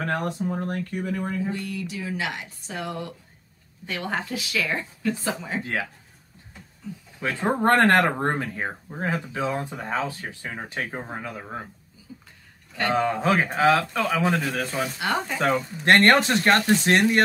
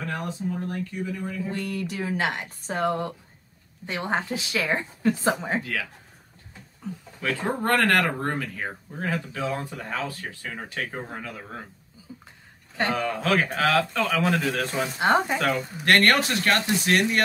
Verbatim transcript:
An Alice in Wonderland cube anywhere in here? We do not, so they will have to share somewhere. Yeah. Which, we're running out of room in here. We're going to have to build onto the house here soon or take over another room. Okay. Uh, okay. Uh, oh, I want to do this one. Oh, okay. So, Danielle just got this in the